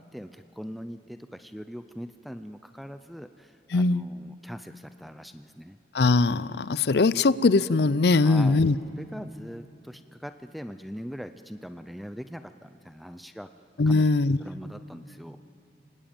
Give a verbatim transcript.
て、結婚の日程とか日和を決めてたにもかかわらず、あうん。の、キャンセルされたらしいんですね。ああ、それはショックですもんね。うんはい。うん。それがずっと引っかかってて、ま、じゅうねんぐらいきちんとあんま恋愛をできなかったみたいな話が、う彼女のトラウん。マだったんですよ。